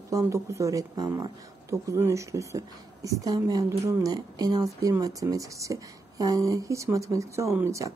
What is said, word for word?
Toplam dokuz öğretmen var. dokuzun üçlüsü. İstenmeyen durum ne? En az bir matematikçi. Yani hiç matematikçi olmayacak.